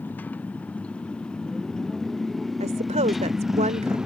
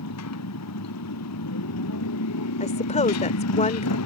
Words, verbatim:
I suppose that's one